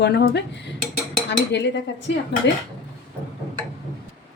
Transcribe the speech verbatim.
বানানো হবে। আমি ঢেলে দেখাচ্ছি আপনাদের।